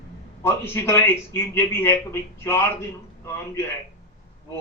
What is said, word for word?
और इसी तरह एक स्कीम ये भी है कि भाई चार दिन काम जो है